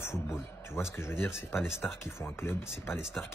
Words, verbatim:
football. Tu vois ce que je veux dire? C'est pas les stars qui font un club, c'est pas les stars qui